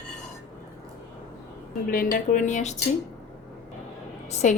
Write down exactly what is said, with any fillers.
Blender করে নিয়ে আসছি।